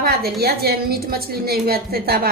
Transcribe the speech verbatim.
तवा देलिए जे मीट मछली नहीं हुआ थे तवा